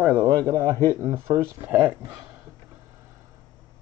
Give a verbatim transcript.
Alright, look, I got out hitting the first pack.